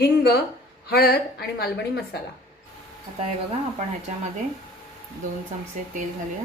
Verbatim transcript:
हिंग, हळद आणि मालवणी मसाला. आता हे बघा, आपण ह्याच्यामध्ये दोन चमचे तेल घालूया.